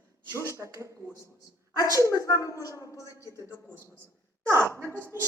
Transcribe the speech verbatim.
Що ж таке космос? А чим ми з вами можемо полетіти до космосу? Так, не поспішайте.